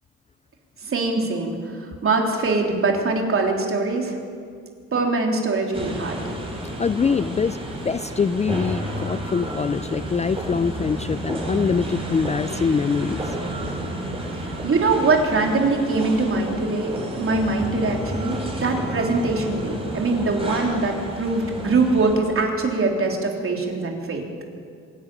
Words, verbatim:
Same, same. Marks fade, but funny college stories, permanent storage in the heart. Agreed. Best best degree we got from college, like lifelong friendship and unlimited embarrassing memories. You know what randomly came into mind today? My mind today actually? That presentation day. I mean, the one that proved group work is actually a test of patience and faith.